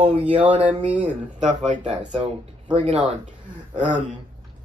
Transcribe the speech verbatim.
yelling at me and stuff like that. So bring it on. Um,